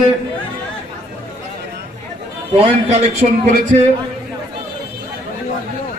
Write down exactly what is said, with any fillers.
Point collection করেছে।